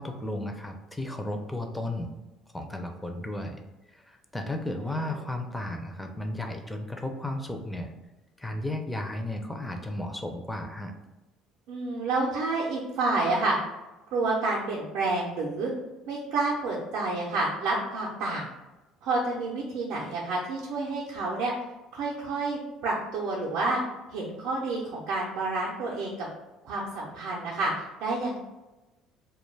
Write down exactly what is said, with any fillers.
ตกลงนะครับที่เคารพตัวตนของแต่ละคนด้วยแต่ถ้าเกิดว่าความต่างอะครับมันใหญ่จนกระทบความสุขเนี่ยการแยกย้ายเนี่ยก็อาจจะเหมาะสมกว่าฮะ อืมแล้วถ้าอีกฝ่ายอะค่ะกลัวการเปลี่ยนแปลงหรือไม่กล้าเปิดใจอะค่ะรับความต่างพอจะมีวิธีไหนอะคะที่ช่วยให้เขาเนี่ยค่อยๆปรับตัวหรือว่าเห็นข้อดีของการบาลันซ์ตัวเองกับความสัมพันธ์นะคะได้อย่าง